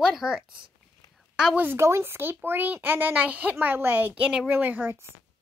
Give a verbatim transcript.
What hurts? I was going skateboarding and then I hit my leg and it really hurts.